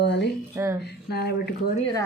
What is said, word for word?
నానబెట్టుకొని